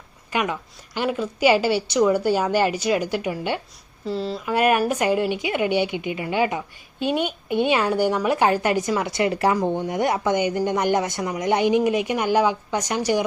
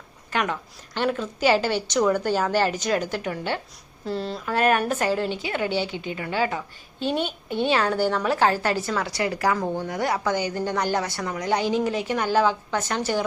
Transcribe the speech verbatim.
കണ്ടോ, അങ്ങനെ കൃത്യമായിട്ട് വെച്ച് കൊടുത്ത് ഞാൻ ദേ അടിച്ചെടുത്തിട്ടുണ്ട്. അങ്ങനെ രണ്ട് സൈഡും എനിക്ക് റെഡിയായി കിട്ടിയിട്ടുണ്ട് കേട്ടോ. ഇനി ഇനിയാണ് ദേ നമ്മൾ കഴുത്തടിച്ച് മറിച്ചെടുക്കാൻ പോകുന്നത്. അപ്പോൾ ഇതിൻ്റെ നല്ല വശം നമ്മൾ ലൈനിങ്ങിലേക്ക് നല്ല വശം ചേർത്ത്